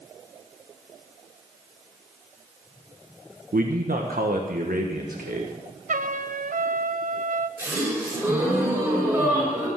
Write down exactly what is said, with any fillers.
We need not call it the Arabian's cave.